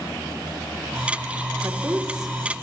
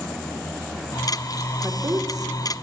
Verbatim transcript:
Betul?